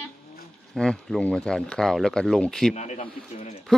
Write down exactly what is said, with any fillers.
ลงมาทานข้าวแล้วก็ลงคลิป